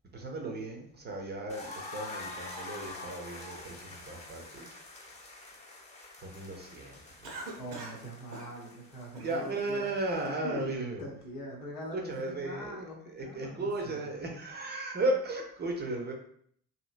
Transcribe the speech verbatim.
pensándolo bien, o sea, ya estaba meditándolo y estaba viendo precios en todas partes. dos mil doscientos. Oh, no seas mal. Ya, mira, mira, mira, mira. Escúchame, escúchame. Escúchame,